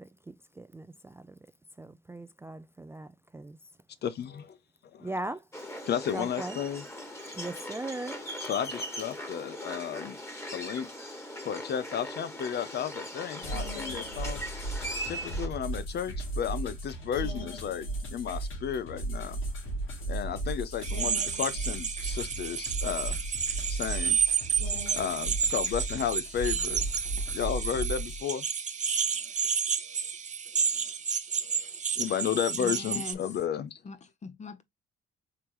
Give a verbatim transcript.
that keeps getting us out of it. So praise God for that. Because Stephanie, yeah, can I say one last thing? Yes, sir. So I just dropped a, um, a link for a chat. I was trying to figure out how I was like, that ain't how I sing that song typically when I'm at church, but I'm like, this version is like in my spirit right now. And I think it's like the one that the Clarkson sisters uh, sang. Uh, it's called Blessed and Highly Favored. Y'all ever heard that before? Anybody know that version yeah. of the...